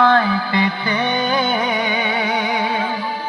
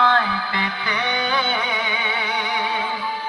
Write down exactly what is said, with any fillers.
পেতে